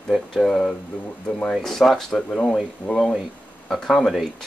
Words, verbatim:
that uh, the, the, my sock slit would only will only accommodate